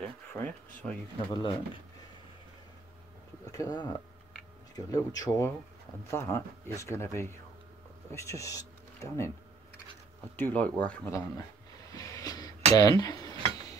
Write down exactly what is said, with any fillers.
for you, so you can have a look. Look at that. You've got a little choil, and that is going to be, it's just stunning. I do like working with that. Then